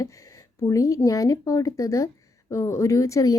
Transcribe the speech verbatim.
പുളി ഞാനിപ്പോൾ എടുത്തത് ഒരു ചെറിയ